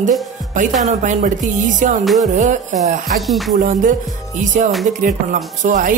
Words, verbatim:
வந்து பைத்தானை பயன்படுத்தி ஈஸியாக வந்து ஒரு ஹேக்கிங் டூலை வந்து ஈஸியாக வந்து கிரியேட் பண்ணலாம். So I